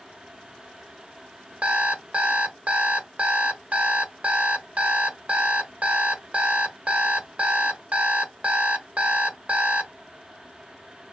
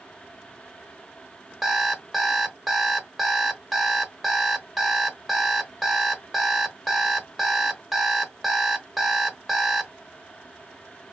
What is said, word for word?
(no speech)